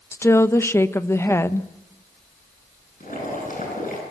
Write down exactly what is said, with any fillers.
Still the shake of the head.